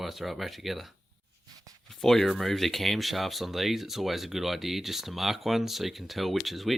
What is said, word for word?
Always throw it back together. Before you remove the camshafts on these, it's always a good idea just to mark one so you can tell which is which.